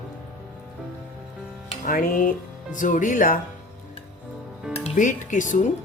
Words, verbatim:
आणि जोडीला बीट किसून